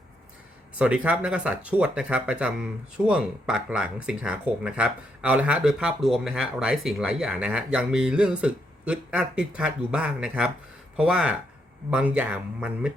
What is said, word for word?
สวัสดีครับนักษัตริย์ชวดนะครับประจำช่วงปากหลังสิงหาคมนะครับเอาละฮะโดยภาพรวมนะฮะหลายสิ่งหลายอย่างนะฮะยังมีเรื่องรู้สึกอึดอัดติดขัดอยู่บ้างนะครับเพราะว่าบางอย่างมันไม่